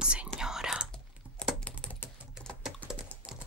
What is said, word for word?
Señora.